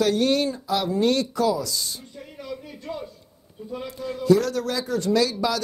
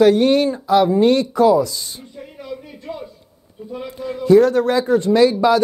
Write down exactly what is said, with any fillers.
Hüseyin Avni Kos. Here are the records made by the